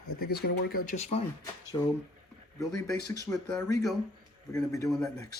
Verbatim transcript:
I think it's going to work out just fine. So building basics with uh, Rigo, we're going to be doing that next.